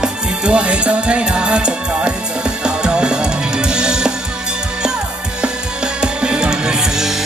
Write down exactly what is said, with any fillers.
你多爱找太大，总爱整到到到。